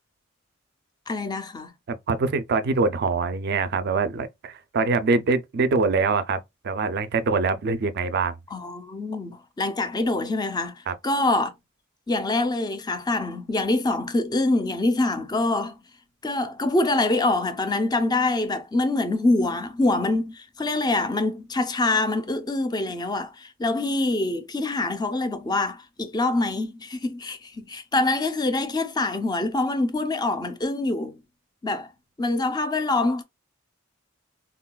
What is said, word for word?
อะไรนะคะแบบความรู้สึกตอนที่โดดหออะไรเงี้ยครับแบบว่าตอนที่แบบได้ได้ได้โดดแล้วอะครับแบบว่าหลังจากโดดแล้วรู้สึกยังไงบ้างอ๋อหลังจากได้โดดใช่ไหมคะก็ครับอย่างแรกเลยขาสั่นอย่างที่สองคืออึ้งอย่างที่สามก็ก็ก็พูดอะไรไม่ออกค่ะตอนนั้นจำได้แบบมันเหมือนหัวหัวมันเขาเรียกอะไรอ่ะมันชาชามันอื้อๆไปแล้วอ่ะแล้วพี่พี่ทหารเขาก็เลยบอกว่าอีกรอบไหมตอนนั้นก็คือได้แค่สายหัวเพราะมันพูดไม่ออกมันอึ้งอยู่แบบมันสภาพแวดล้อม